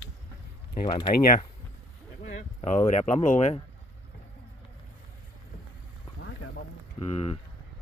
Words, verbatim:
Các bạn thấy nha. Ừ, đẹp lắm luôn á. Ừ.